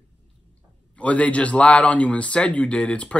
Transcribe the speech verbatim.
or they just lied on you and said you did, it's pretty